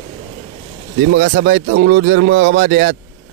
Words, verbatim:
Di magkasabay itong loader mga kabady at